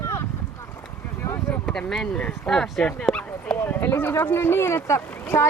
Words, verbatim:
Miten mennään taas? Eli siis onko nyt niin, että sä